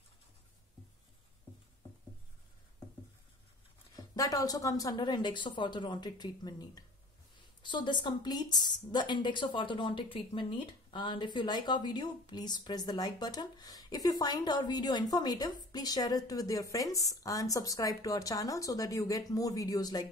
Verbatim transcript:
That also comes under index of orthodontic treatment need. So this completes the index of orthodontic treatment need. And if you like our video, please press the like button. If you find our video informative, please share it with your friends and subscribe to our channel so that you get more videos like this.